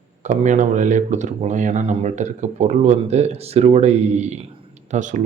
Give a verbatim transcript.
கம்மியான விலையிலே கொடுத்துட்டு போகலாம். ஏன்னா நம்மள்ட்ட இருக்க பொருள் வந்து சிறுவடை தான் சொல்லுவோம்.